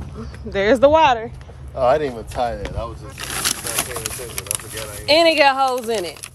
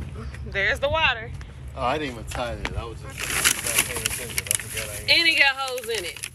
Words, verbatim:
There's the water. Oh, I didn't even tie that. I was just not paying attention. I forgot I ain't. And it got holes in it.